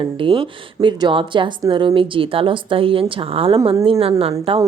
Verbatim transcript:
అండి మీరు జాబ్ చేస్తున్నారు మీకు జీతాలు వస్తాయి అని చాలామంది నన్ను అంటా